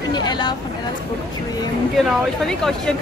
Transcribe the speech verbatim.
Ich bin die Ella von Ellas Book Cream. Genau, ich verlinke euch ihren